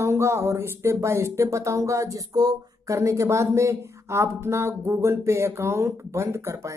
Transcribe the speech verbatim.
बताऊंगा और step by step बताऊंगा, जिसको करने के बाद में आप अपना गूगल पे अकाउंट बंद कर पाएंगे।